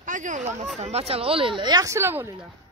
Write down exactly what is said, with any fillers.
Hajonlamasdan, bachalar, olinglar, yaxshilab olinglar.